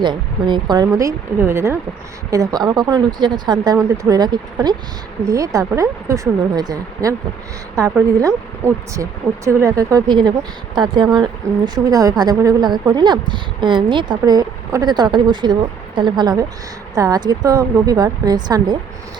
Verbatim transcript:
যায়, মানে কড়াইয়ের মধ্যেই রয়ে যায়, জানো তো। এই দেখো আবার কখনো লুচি যখন ছান্তার মধ্যে ধরে রাখি একটুখানি দিয়ে তারপরে খুব সুন্দর হয়ে যায়, জানো তো। তারপরে দিয়ে দিলাম উচ্ছে, উচ্ছেগুলো এক এক করে ভেজে নেবো, তাতে আমার সুবিধা হবে। ভাজা ভাজাগুলো আগে করে নিলাম, নিয়ে তারপরে ওটাতে তরকারি বসিয়ে দেবো, তাহলে ভালো হবে। তা আজকে তো রবিবার, মানে সানডে,